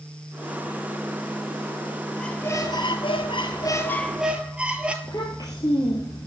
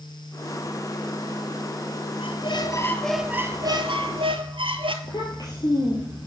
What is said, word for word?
Taxi.